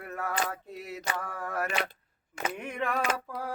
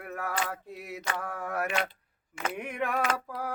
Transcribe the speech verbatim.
की धार मीरा